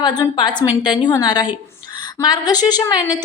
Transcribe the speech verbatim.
वाजून पाच मिनिटांनी होणार आहे. मार्गशीर्ष महिन्यातील